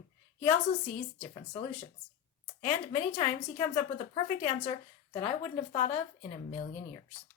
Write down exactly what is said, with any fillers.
He also sees different solutions. And many times he comes up with a perfect answer that I wouldn't have thought of in a million years.